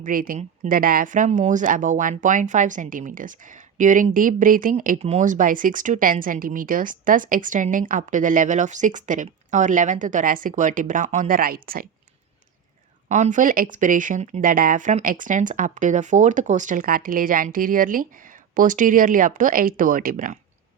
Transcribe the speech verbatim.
Breathing. The diaphragm moves above one point five centimeters. During deep breathing, it moves by six to ten centimeters, thus extending up to the level of sixth rib or eleventh thoracic vertebra on the right side. On full expiration, the diaphragm extends up to the fourth costal cartilage anteriorly, posteriorly up to eighth vertebra.